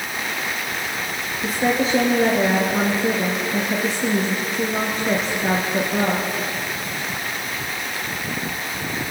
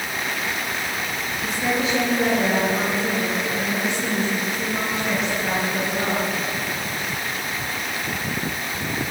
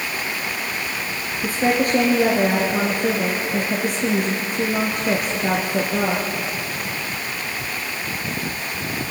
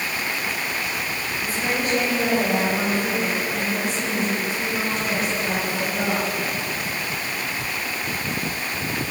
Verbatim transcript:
It's like a shiny leather out of one finger and cut the sleeves into two long strips wrapped with rock.